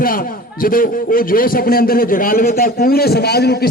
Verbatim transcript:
ਜਦੋਂ ਉਹ ਜੋਸ਼ ਆਪਣੇ ਅੰਦਰ ਜਗਾ ਲਵੇ ਤਾਂ ਪੂਰੇ ਸਮਾਜ ਨੂੰ